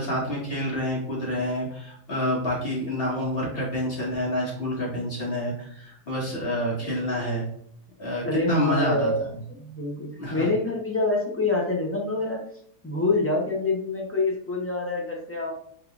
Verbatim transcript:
साथ में खेल रहे हैं, कूद रहे हैं। अ, बाकी ना होमवर्क का टेंशन है, ना स्कूल का टेंशन है, बस अ, खेलना है। अ, अरे कितना हाँ मज़ा आता यार, था। बिल्कुल। हाँ, मेरे घर भी जब ऐसे कोई आते थे ना, तो यार भूल जाओ कि अगले दिन मैं कोई स्कूल जा रहा है घर से आओ।